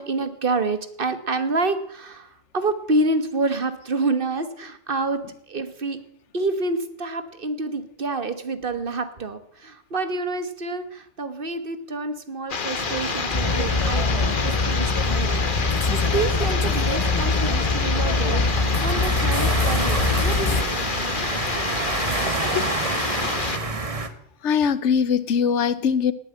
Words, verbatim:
in a garage, and I'm like, our parents would have thrown us out if we even stepped into the garage with a laptop. But you know, still, the way they turn small frustrations into art is inspiring. So, please like the best contribution in the world and the science project. What do you I agree with you. I think it